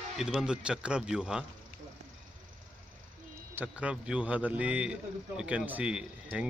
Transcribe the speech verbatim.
ಇದು ಬಂದು ಚಕ್ರವ್ಯೂಹ. ಚಕ್ರವ್ಯೂಹದಲ್ಲಿ ಯು ಕ್ಯಾನ್ ಸಿ ಹೆಂಗ್